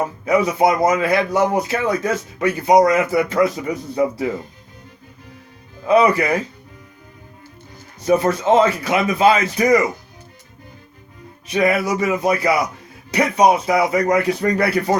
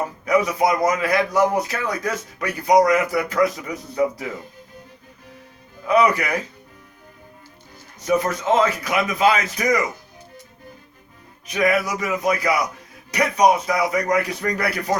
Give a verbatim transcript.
That was a fun one. It had levels kind of like this, but you can fall right after that precipice of doom. Okay. So first, oh, I can climb the vines too. Should have had a little bit of like a pitfall style thing where I can swing back and forth